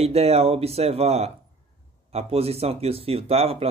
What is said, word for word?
A ideia é observar a posição que os fios estavam para